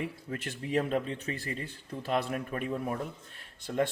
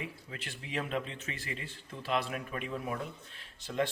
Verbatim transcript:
which is B M W three series two thousand twenty-one model. So let's